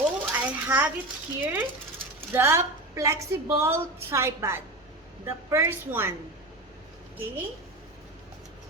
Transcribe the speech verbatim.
Oh, I have it here. The flexible tripod. The first one. Okay?